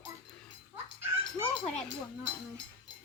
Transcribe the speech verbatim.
โอ้ขอได้บวกหน่อย